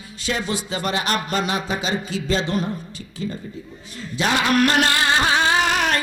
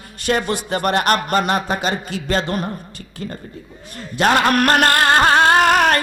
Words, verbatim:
সে বুঝতে পারে আব্বা না থাকার কি বেদনা, ঠিক কিনা বেটি? যার আম্মা নাই